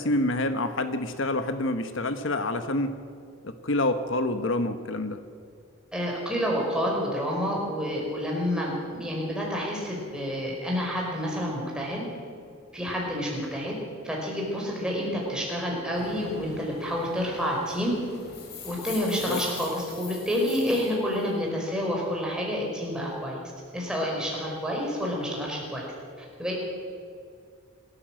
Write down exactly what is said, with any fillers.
تقسيم المهام او حد بيشتغل وحد ما بيشتغلش، لا علشان القيل والقال والدراما والكلام ده؟ آه، قيل وقال ودراما و- ولما يعني بدأت أحس ب أنا حد مثلا مجتهد، في حد مش مجتهد، فتيجي تبص تلاقي أنت بتشتغل قوي وأنت اللي بتحاول ترفع التيم، والتاني ما بيشتغلش خالص، وبالتالي إحنا كلنا بنتساوى في كل حاجة، التيم بقى كويس سواء اشتغل كويس ولا ما اشتغلش كويس. فبقيت